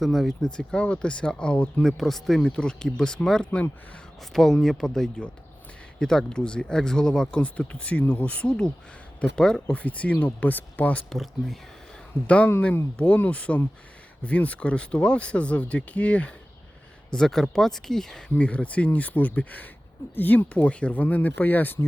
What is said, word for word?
можете навіть не цікавитися, а от непростим і трошки безсмертним вполне підійде. І так, друзі, екс-голова Конституційного суду тепер офіційно безпаспортний. Даним бонусом він скористувався завдяки Закарпатській міграційній службі. Їм похер, вони не пояснюють.